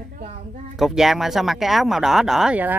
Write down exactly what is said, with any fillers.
Cục vàng mà sao mặc cái áo màu đỏ đỏ vậy ta?